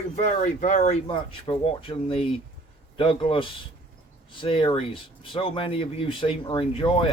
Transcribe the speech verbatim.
very very much for watching the Douglas series. So many of you seem to enjoy it.